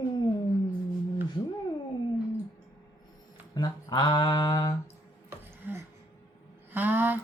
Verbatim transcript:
하나 아 아